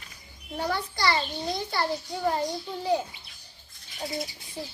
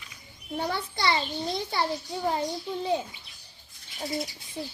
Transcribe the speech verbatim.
नमस्कार, मी सावित्रीबाई फुले.